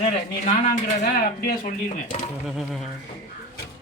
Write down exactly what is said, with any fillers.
சரி நீ நானாங்கிறத அப்படியே சொல்லிடுவேன்.